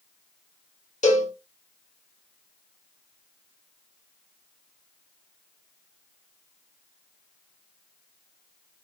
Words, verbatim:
(no speech)